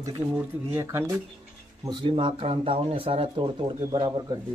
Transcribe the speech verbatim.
बुद्ध की मूर्ति भी है खंडित, मुस्लिम आक्रांताओं ने सारा तोड़ तोड़ के बराबर कर दी।